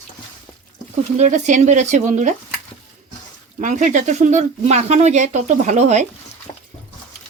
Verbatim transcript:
খুব সুন্দর একটা সেন্ট বেরোচ্ছে বন্ধুরা। মাংস যত সুন্দর মাখানো যায় তত ভালো হয়।